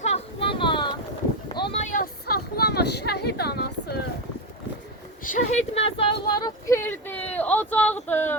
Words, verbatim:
Saxlama, ona yaz saxlama şəhid anası. Şəhid məzarları pirdi, ocaqdır.